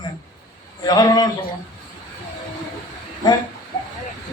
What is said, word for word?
யார் வேணாலும் சொல்லலாம்.